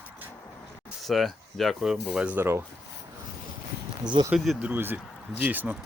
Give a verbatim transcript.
Все, дякую, бувай здоров. Заходіть, друзі, дійсно.